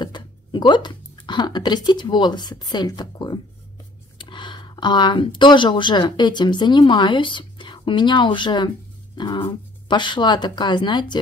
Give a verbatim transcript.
этот год отрастить волосы, цель такую. А, тоже уже этим занимаюсь. У меня уже а, пошла такая, знаете,